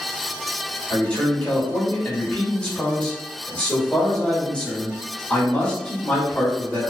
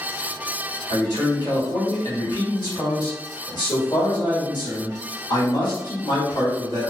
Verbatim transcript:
I returned to California and repeated this promise, and so far as I am concerned, I must keep my part of that